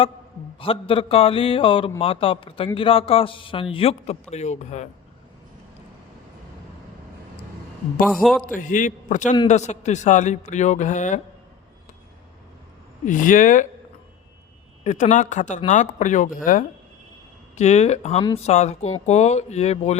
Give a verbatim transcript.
भद्रकाली और माता प्रत्यंगिरा का संयुक्त प्रयोग है। बहुत ही प्रचंड शक्तिशाली प्रयोग है। ये इतना खतरनाक प्रयोग है कि हम साधकों को ये बोले